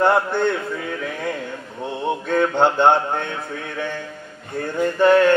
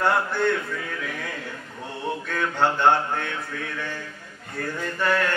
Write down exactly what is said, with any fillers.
भगाते फिरे भोग भगाते फिरे हृदय